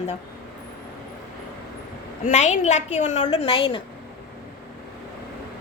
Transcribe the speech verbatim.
nine lucky ఉన్నోళ్ళు nine